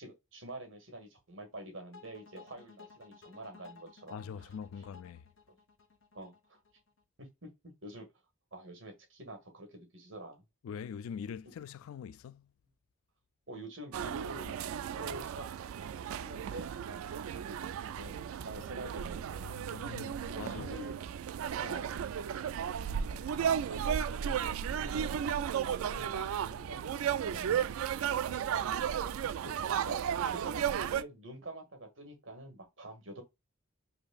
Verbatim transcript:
그 주말에는 시간이 정말 빨리 가는데 이제 화요일 날 시간이 정말 안 가는 것처럼. 맞아. 정말 공감해. 어. 요즘 아 요즘에 특히나 더 그렇게 느끼시더라. 왜? 요즘 일을 새로 시작한 거 있어? 어 요즘 아,五点五分准时，一分钟都不等你们啊！五点五十，因为待会儿那事儿咱就过不去了，好吧？五点五分。눈 감았다가 뜨니까는 막 밤 여덟